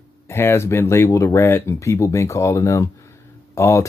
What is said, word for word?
has been labeled a rat and people been calling them all